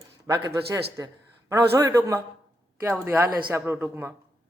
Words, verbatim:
બાકી તો છે જ તે. પણ હવે જોઈ ટૂંકમાં ક્યાં સુધી હાલે છે આપણું ટૂંકમાં